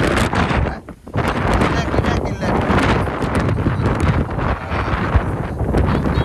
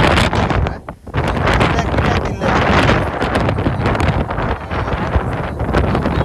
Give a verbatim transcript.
(no speech)